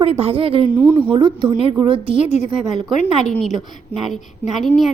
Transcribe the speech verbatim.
পরে ভাজা হয়ে গেলে নুন হলুদ ধনের গুঁড়ো দিয়ে দিদিভাই ভালো করে নাড়িয়ে নিল নাড়ি নাড়িয়ে নেওয়ার